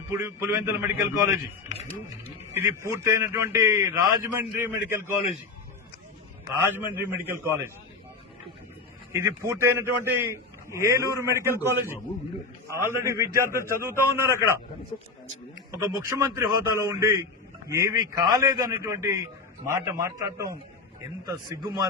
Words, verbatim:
Pulivendula medical college, ఇది పూర్తయినటువంటి Rajahmundry medical college Rajahmundry medical college ఇది పూర్తయినటువంటి Eluru medical college. Already విద్యార్థులు చదువుతూ ఉన్నారు అక్కడ. ఒక ముఖ్యమంత్రి హోదాలో ఉండి ఏవి కాలేదనేటువంటి మాట మాట్లాడటం ఎంత సిగ్గుమాలి.